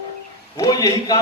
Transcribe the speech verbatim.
वो यही काम